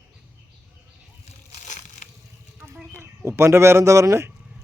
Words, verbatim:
ഉപ്പാൻ്റെ പേരെന്താ പറഞ്ഞേ?